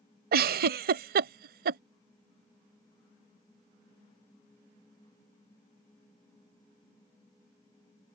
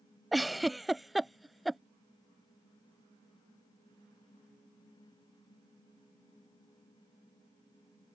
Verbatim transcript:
(no speech)